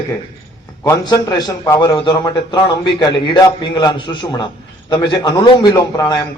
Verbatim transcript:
concentration power વધારવા માટે ત્રણ અંબિકા એટલે ઈડા, પિંગલા અને સુષુમ્ના તમે જે અનુલોમ વિલોમ પ્રાણાયામ